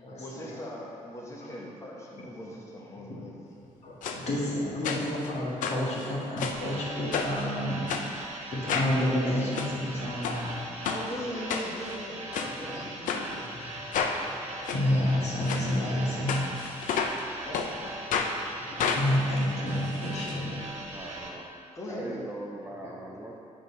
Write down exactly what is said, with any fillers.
Was this the was this the first or was this the whole? This is our culture, our culture, the power of relationships is all that. Yeah, so it's amazing. I thank you, I appreciate it. Go ahead.